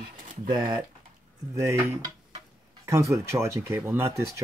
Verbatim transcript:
that they comes with a charging cable, not this